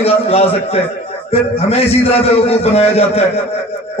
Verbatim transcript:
ला सकते हैं। फिर हमें इसी तरह बेवकूफ बनाया जाता है।